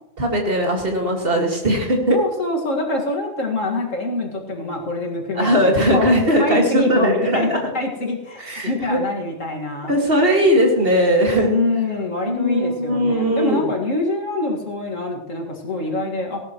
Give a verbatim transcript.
食べて足のマッサージしてる。そうそうそう、だからそれだったらまあなんか塩分とってもまあこれでむくみあ、だから買いすぎ行こうみたいな、買いすぎ次から何みたいな。それいいですうね。ん、割といいですうよね。でもなんかん。ニュージーランドもそういうのあるってなんかすごい意外で、あ、